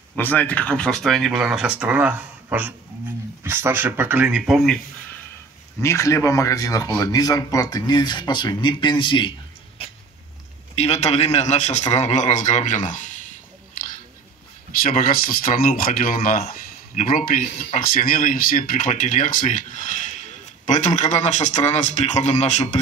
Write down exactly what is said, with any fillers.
Вы знаете, в каком состоянии была наша страна? Старшее поколение помнит. Ни хлеба в магазинах было, ни зарплаты, ни спасения, ни пенсий. И в это время наша страна была разграблена. Все богатство страны уходило на Европу, акционеры все прихватили акции. Поэтому, когда наша страна с приходом нашего президента